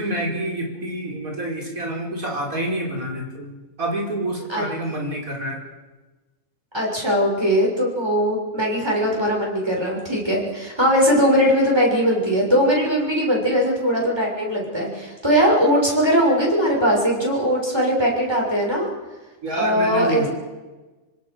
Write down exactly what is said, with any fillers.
Maggi, Yippee मतलब इसके अलावा कुछ आता ही नहीं है बनाने तो, अभी तो वो सब खाने का मन नहीं कर रहा है। अच्छा ओके, तो मैगी खाने का तुम्हारा मन नहीं कर रहा, ठीक है। हाँ वैसे दो मिनट में तो मैगी बनती है, दो मिनट में भी नहीं बनती वैसे, थोड़ा तो टाइम टाइम लगता है। तो यार ओट्स वगैरह होंगे तुम्हारे पास, एक जो ओट्स वाले पैकेट आते हैं ना। यार मैंने अ,